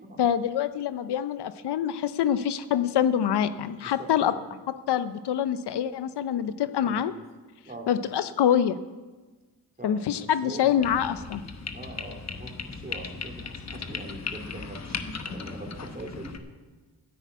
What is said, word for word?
فدلوقتي لما بيعمل افلام بحس ان مفيش حد سانده معاه، يعني حتى بالظبط. الأب... حتى البطولة النسائية مثلا اللي بتبقى معاه ما اه بتبقاش قوية، فعلا، فمفيش بس حد هو شايل معاه اصلا. اه اه هو تحسه على طول، حسن حسني يعني بجد لما بش... يعني لما بدخل في اي فيلم